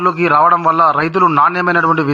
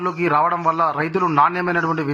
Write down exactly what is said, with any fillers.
లోకి రావడం వల్ల రైతులు నాణ్యమైనటువంటి